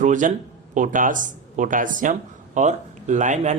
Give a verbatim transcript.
nitrogen, potash, potassium और lime and